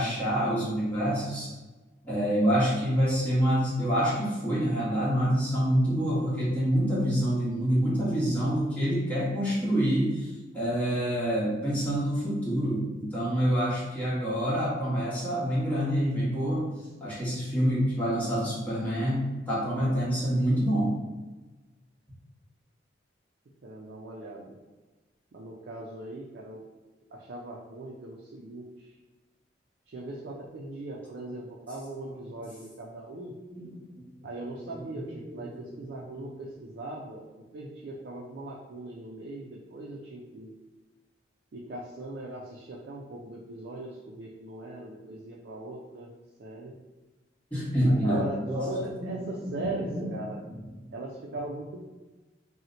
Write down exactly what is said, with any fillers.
achar os universos, é, eu acho que vai ser uma, eu acho que foi, na realidade, uma decisão muito boa, porque ele tem muita visão de mundo e muita visão do que ele quer construir, é, pensando no futuro. Então, eu acho que agora a promessa vem grande aí, vem boa. Acho que esse filme que vai lançar do Superman tá prometendo ser muito bom. Tô querendo dar uma olhada. Mas no caso aí, cara, eu achava ruim pelo seguinte. Tinha vezes que eu até perdia. Por exemplo, eu tava um episódio de cada um, aí eu não sabia, eu tinha que ir lá e pesquisar. Quando eu não pesquisava, eu perdia, ficava com uma lacuna aí no meio, depois eu tinha que ir caçando, aí eu assistia até um pouco do episódio, eu descobria que não era, depois ia pra outra série. Agora, essa- essas séries, cara, elas ficaram muito